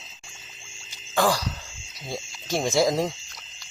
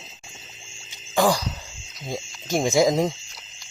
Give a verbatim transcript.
อ๋อนี่กิ่งไปใช้อันนึง